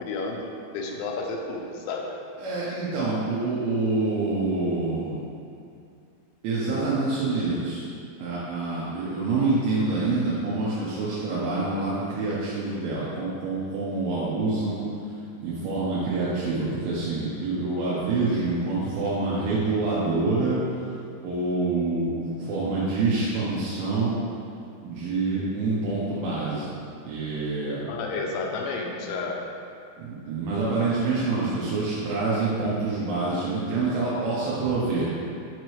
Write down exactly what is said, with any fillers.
criando, te ensinam a fazer tudo, sabe. É, então, o o exatamente sobre isso. A a eu eu não entendo ainda como as pessoas trabalham o lado criativo dela, como como como a usam de forma criativa, porque, assim, eu eu a vejo enquanto forma reguladora ou forma de expansão de um ponto base. Eh, Ah, exatamente, é. mas aparentemente não, as pessoas trazem pontos básicos, entendo que ela possa prover.